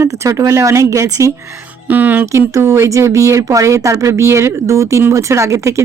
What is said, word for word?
তো ছোটোবেলায় অনেক গেছি, কিন্তু এই যে বিয়ের পরে তারপরে বিয়ের দু তিন বছর আগে থেকে